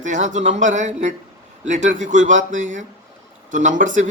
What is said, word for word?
तो यहाँ तो नंबर है, लेट, लेटर की कोई बात नहीं है, तो नंबर से भी